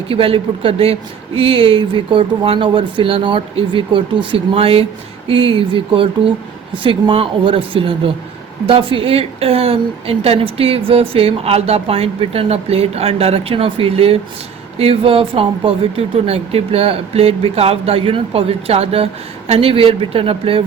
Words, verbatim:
की value put कर दें, ई ए is equal to one over epsilon not is equal to sigma A, E is equal to sigma over epsilon row. The field um, intensity is same all the point between the plate and direction of field is uh, from positive to negative plate because the unit positive charge uh, anywhere between the plate